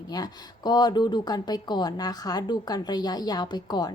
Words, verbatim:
เงี้ยก็ดูดูกันไปก่อนนะคะดูกันระยะยาวไปก่อน